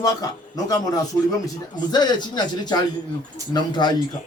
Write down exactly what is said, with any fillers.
waka noga mona asuliwe muzeye chinya chili chali namutayika